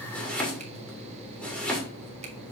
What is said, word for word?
(no speech)